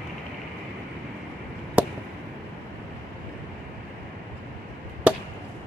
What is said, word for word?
(no speech)